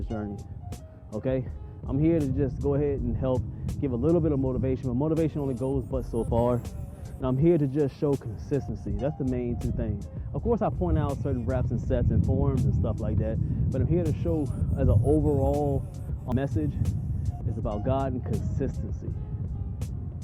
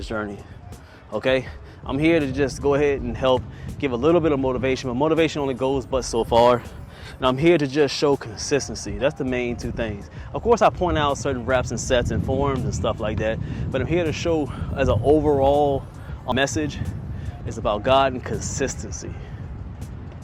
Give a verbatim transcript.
journey, okay? I'm here to just go ahead and help give a little bit of motivation, but motivation only goes but so far. And I'm here to just show consistency. That's the main two things. Of course, I point out certain reps and sets and forms and stuff like that, but I'm here to show as an overall message, it's about God and consistency.